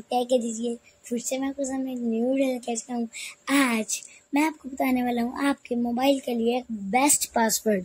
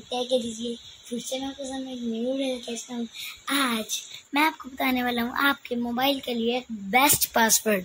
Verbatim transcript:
तय कर दीजिए। फिर से मैं आपके सामने एक न्यू वीडियो लेकर आता हूँ। आज मैं आपको बताने वाला हूँ आपके मोबाइल के लिए बेस्ट पासवर्ड।